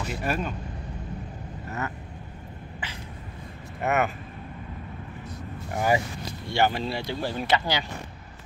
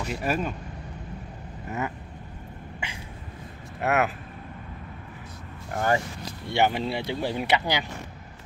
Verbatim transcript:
cái ớn không đó. À. Rồi giờ mình chuẩn bị mình cắt nha.